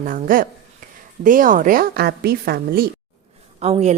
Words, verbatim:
நாங்க. They are a happy family. அவங்க